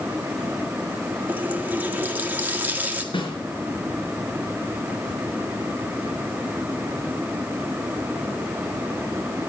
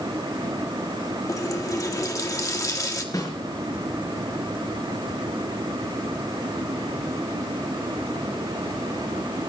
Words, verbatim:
(no speech)